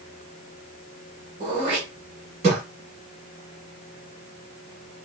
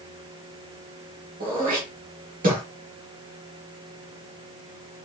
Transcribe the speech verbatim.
(no speech)